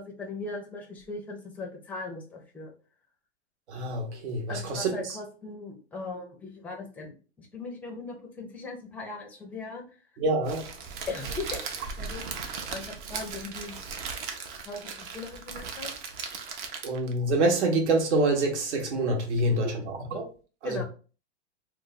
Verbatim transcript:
Was ich bei den Mietern zum Beispiel schwierig fand, ist, dass du halt bezahlen musst dafür. Ah, okay. Was also kostet es? Halt kosten, ähm, wie viel war das denn? Ich bin mir nicht mehr hundert Prozent sicher, es ist ein paar Jahre ist schon her. Ja. Also ich habe quasi irgendwie tausend Semester. Und ein Semester geht ganz normal sechs, sechs Monate, wie hier in Deutschland auch, oder? Also, genau.